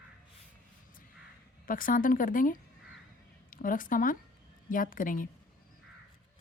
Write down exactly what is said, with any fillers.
पक्षांतरण कर देंगे और अक्ष का मान याद करेंगे।